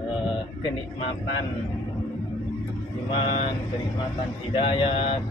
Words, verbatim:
uh, kenikmatan iman, kenikmatan hidayah,